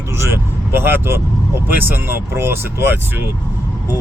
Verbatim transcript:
Дуже багато описано про ситуацію